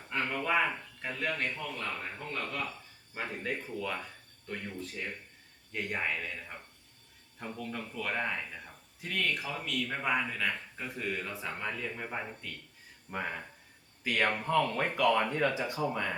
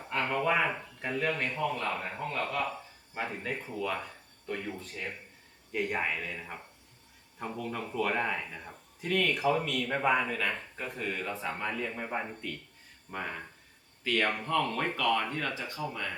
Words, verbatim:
อ่ะมาวาดกันเรื่องในห้องเรานะห้องเราก็มาถึงได้ครัวตัว U shape ใหญ่ๆเลยนะครับทำพงทำครัวได้นะครับที่นี่เขามีแม่บ้านด้วยนะก็คือเราสามารถเรียกแม่บ้านนิติมาเตรียมห้องไว้ก่อนที่เราจะเข้ามา